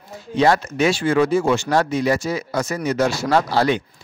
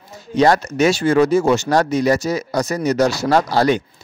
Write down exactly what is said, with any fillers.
यात देशविरोधी घोषणा दिल्याचे असे निदर्शनात आले।